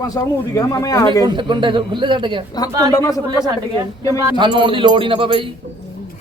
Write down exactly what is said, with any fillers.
ਪੰਜ ਸਾਹਿਬ ਨੂੰ ਉਹਦੀ ਕਿਹਾ ਮੈਂ ਆ ਗਿਆ ਕੁੰਡੇ ਖੁੱਲੇ ਛੱਡ ਗਿਆ ਕੁੰਡਾ ਮੈਂ ਖੁੱਲੇ ਛੱਡ ਗਿਆ ਸਾਨੂੰ ਆਉਣ ਦੀ ਲੋੜ ਹੀ ਨਾ ਪਵੇ ਜੀ